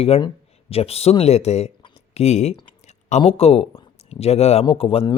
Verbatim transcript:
गण जब सुन लेते कि अमुक जगह अमुक वन